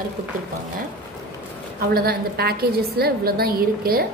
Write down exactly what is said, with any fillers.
கொடுத்துருப்பாங்க. அவ்வளோதான். இந்த பேக்கேஜஸில் இவ்வளோ தான் இருக்குது.